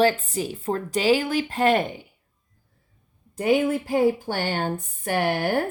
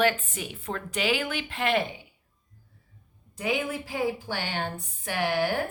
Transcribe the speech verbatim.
Let's see, for daily pay, daily pay plan says